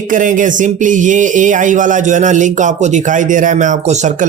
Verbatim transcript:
करेंगे सिंपली ये ए आई वाला जो है ना लिंक आपको दिखाई दे रहा है, मैं आपको सर्कल